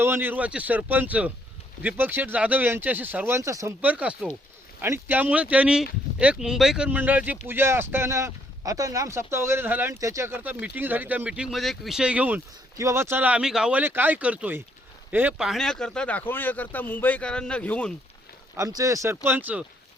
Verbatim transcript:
नवनिर्वाचित सरपंच दीपक शेठ जाधव यांच्याशी सर्वांचा संपर्क असतो आणि त्यामुळे त्यांनी एक मुंबईकर मंडळाची पूजा असताना आता नामसप्ताह वगैरे झाला आणि त्याच्याकरता मीटिंग झाली। त्या मीटिंगमध्ये एक विषय घेऊन की बाबा चला आम्ही गावाले काय करतोय हे पाहण्याकरता दाखवण्याकरता मुंबईकरांना घेऊन आमचे सरपंच